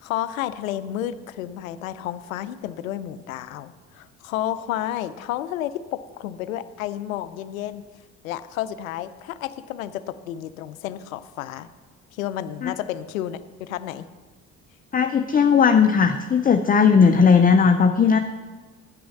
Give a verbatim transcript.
ขอไข่ทะเลมืดครึ้มภายใต้ท้องฟ้าที่เต็มไปด้วยหมู่ดาวคอควายท้องทะเลที่ปกคลุมไปด้วยไอหมอกเย็นๆและข้อสุดท้ายพระอาทิตย์กำลังจะตกดินอยู่ตรงเส้นขอบฟ้าพี่ว่ามันน่าจะเป็นคิวเนี่ยคิวทัศน์ไหนพระอาทิตย์เที่ยงวันค่ะที่เจิดจ้าอยู่เหนือทะเลแน่นอนเพราะพี่นัด